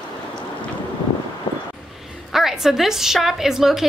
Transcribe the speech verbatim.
All right, so this shop is located